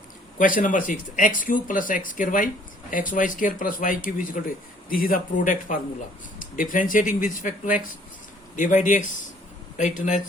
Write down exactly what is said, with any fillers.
Question number six. X cube plus x square y, xy square plus y cube is equal to. This is the product formula. Differentiating with respect to x, dy dx, right?